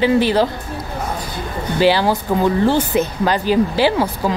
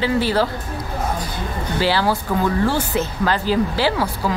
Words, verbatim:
Prendido, veamos cómo luce, más bien vemos cómo